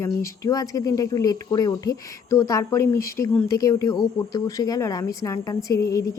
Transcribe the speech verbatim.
মিষ্টিও আজকের দিনটা একটু লেট করে ওঠে। তো তারপরে মিষ্টি ঘুম থেকে উঠে ও পড়তে বসে গেল আর আমি স্নান টান সেরে এইদিকে